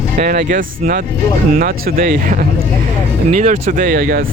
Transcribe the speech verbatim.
And I guess not not today. Neither today, I guess.